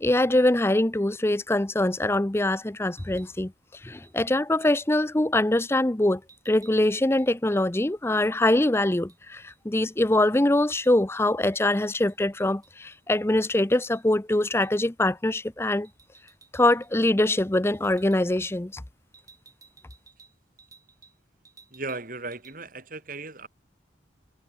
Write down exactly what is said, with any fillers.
A I driven hiring tools raise concerns around bias and transparency. H R professionals who understand both regulation and technology are highly valued. These evolving roles show how H R has shifted from administrative support to strategic partnership and thought leadership within organizations. Yeah, you're right. You know, H R careers